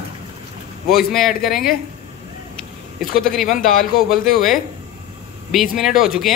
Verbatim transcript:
वो इसमें ऐड करेंगे। इसको तकरीबन दाल को उबलते हुए बीस मिनट हो चुके हैं।